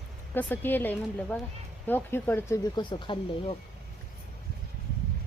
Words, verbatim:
कसं केलंय म्हणलं बघा. हो इकडचं बी कसं खाल्लंय हो.